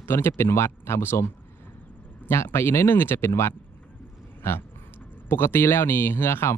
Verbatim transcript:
ตัวนั้นจะเป็นวัดท่านผู้ชมไปอีกน้อยนึงก็จะเป็นวัดนะปกติแล้วนี่เรือข้าม